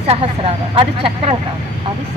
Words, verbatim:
సహస్రారం, అది చక్రం కాదు, అది